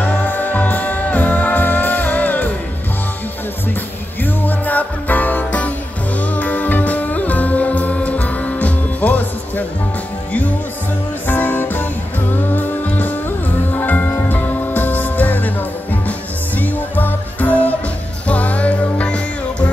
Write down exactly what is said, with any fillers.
You can see you and I beneath me. The voice is telling me you will soon see me. Standing on the beach, see what my